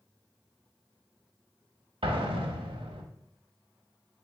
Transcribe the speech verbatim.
(no speech)